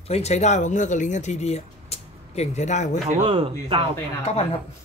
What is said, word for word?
เฮ้ยใช้ได้ว่าเงือกกับลิงก์กันทีดีเก่งใช้ได้เว้ย power เก้าเก้าพันครับ